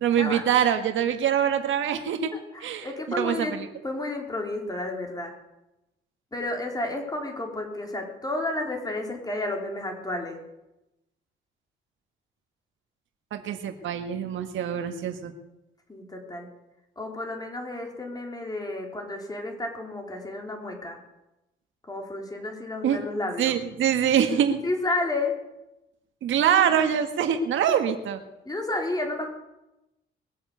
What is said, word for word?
No me invitaron, yo también quiero verlo otra vez. Es que Yo fue amo muy esa de, película. fue muy de improviso, la verdad. Pero, o sea, es cómico porque, o sea, todas las referencias que hay a los memes actuales. Para que sepáis, es demasiado gracioso. Sí, total. O por lo menos este meme de cuando Cher está como que haciendo una mueca, como frunciendo así los, los labios. Sí, sí, sí. Sí sale. Claro, yo sé. ¿No lo habéis visto? Yo no sabía, no me...